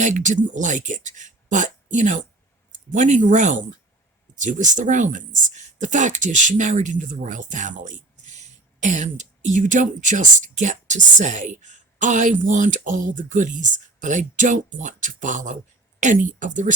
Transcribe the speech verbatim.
Meg didn't like it, but, you know, when in Rome, do as the Romans. The fact is, she married into the royal family. And you don't just get to say, I want all the goodies, but I don't want to follow any of the